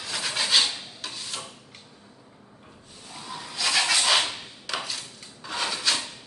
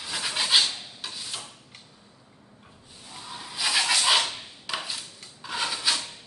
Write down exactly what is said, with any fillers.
(no speech)